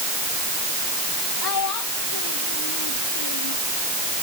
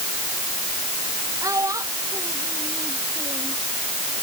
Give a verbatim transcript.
I actually need to